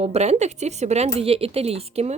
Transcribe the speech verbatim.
У брендах ці всі бренди є італійськими.